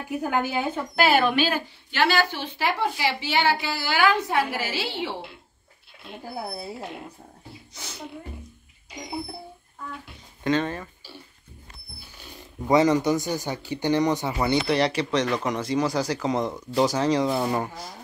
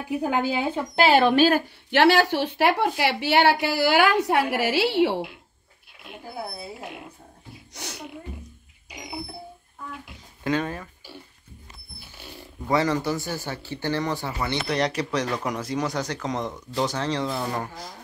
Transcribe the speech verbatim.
Aquí se la había hecho, pero mire, yo me asusté porque viera qué gran sangrerillo. Esta la bebida le vamos a dar. ¿Qué compré? Ah. ¿Tienen la llave? Bueno, entonces aquí tenemos a Juanito, ya que pues lo conocimos hace como dos años, ¿o no? Ajá.